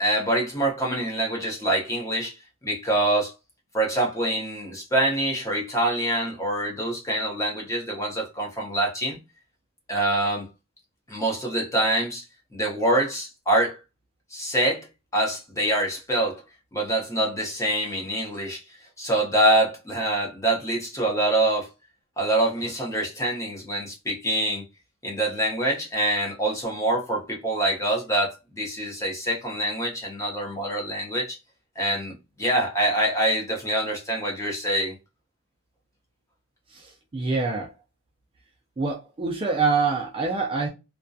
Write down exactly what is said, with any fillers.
uh, but it's more common in languages like English because, for example, in Spanish or Italian or those kind of languages, the ones that come from Latin, um, most of the times the words are said as they are spelled, but that's not the same in English. So that uh, that leads to a lot of a lot of misunderstandings when speaking in that language, and also more for people like us that this is a second language and not our mother language. And yeah, I, I, I definitely understand what you're saying. Yeah. Well, usually, uh, I, I